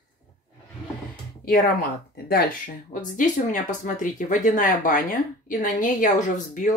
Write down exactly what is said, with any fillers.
и ароматный. Дальше. Вот здесь у меня, посмотрите, водяная баня. И на ней я уже взбила